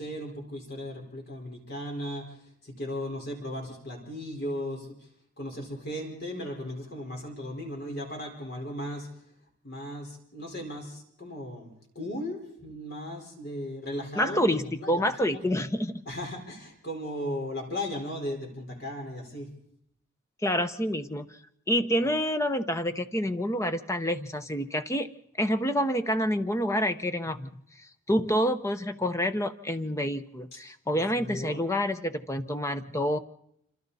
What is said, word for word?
conocer un poco de historia de República Dominicana, si quiero, no sé, probar sus platillos, conocer su gente, me recomiendas como más Santo Domingo, ¿no? Y ya para como algo más, más, no sé, más como cool, más de relajado. Más turístico, más turístico. Como la playa, ¿no? De, de Punta Cana y así. Claro, así mismo. Y tiene la ventaja de que aquí ningún lugar es tan lejos, así de que aquí en República Dominicana ningún lugar hay que ir en avión. Tú todo puedes recorrerlo en vehículo. Obviamente, si hay lugares que te pueden tomar dos